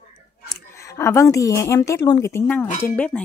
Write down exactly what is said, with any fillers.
À, vâng thì em test luôn cái tính năng ở trên bếp này.